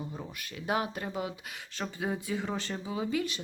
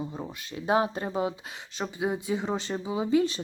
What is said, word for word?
грошей. Да? Треба, от, щоб ці гроші було більше,